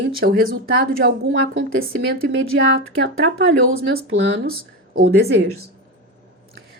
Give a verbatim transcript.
é o resultado de algum acontecimento imediato que atrapalhou os meus planos ou desejos.